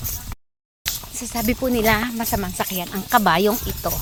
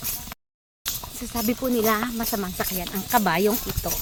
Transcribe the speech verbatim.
Sasabi po nila masamang sakyan ang kabayong ito.